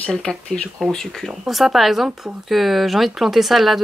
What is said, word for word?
C'est le cactus je crois ou succulent. Pour ça par exemple, pour que j'ai envie de planter ça là